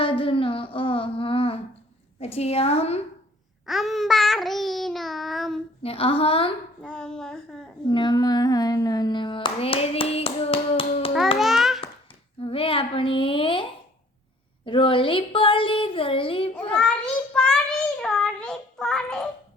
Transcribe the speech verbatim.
અદનો અ હા પછી અમ અંબારીનમ ને અહમ નમઃ નમઃ નમઃ વેરી ગુડ. હવે હવે આપણે રોલી પોલી રોલી પોલી રોલી પોલી